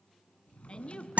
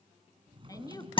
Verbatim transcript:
And you